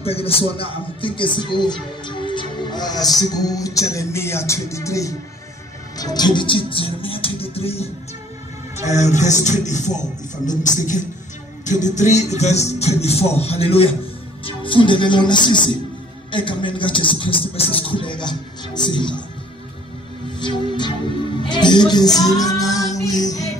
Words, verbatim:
Pengine swana amtike siku uh, siku Jeremiah twenty-three Jeremiah twenty-three uh, verse twenty-four, if I'm not mistaken. twenty-three verse twenty-four. Hallelujah. Fundele lona sisi egameni ka Jesu Kristu bese sikhuleka siha. Begezela nawe